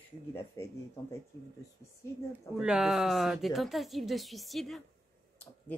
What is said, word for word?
Il a fait des tentatives de suicide. Tentatives Oula, de suicide. des tentatives de suicide des